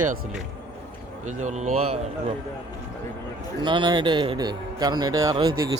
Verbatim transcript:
আসলে ওই যে লোয়া না না এটা এটা কারণ এটা আরো হইতে গেছে।